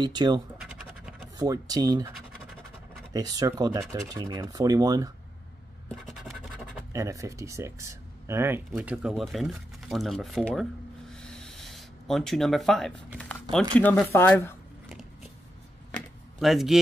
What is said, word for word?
forty-two, fourteen, they circled that thirteen, man, forty-one, and a fifty-six. All right, we took a whooping on number four. On to number five. On to number five. Let's get